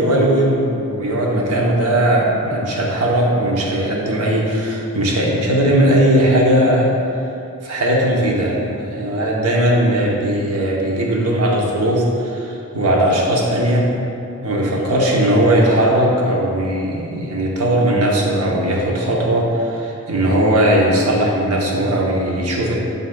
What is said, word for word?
يولول ويقعد مكانه، ده مش هيتحرك ومش هيقدم أي مش هي... مش هيقدر يعمل أي حاجة في حياته مفيدة. دايما بي... بيجيب اللوم على الظروف وعلى أشخاص تانية، وما بيفكرش إن هو يتحرك أو ي- يعني يطور من نفسه أو ياخد خطوة إن هو يصلح من نفسه أو يشوف